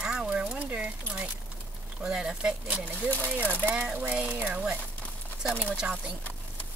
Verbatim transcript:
hour. I wonder, like, will that affect it in a good way or a bad way or what? Tell me what y'all think.